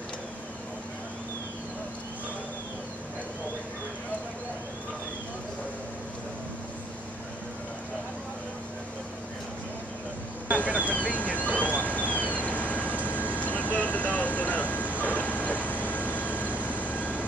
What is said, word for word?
Get a convenience store.